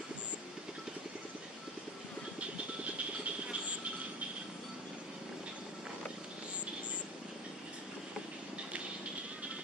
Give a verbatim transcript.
(no speech)